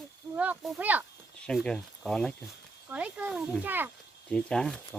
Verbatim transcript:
Cô phải à? Sang kìa, có lấy kìa. Có lấy cơ, con cha. Chị cha.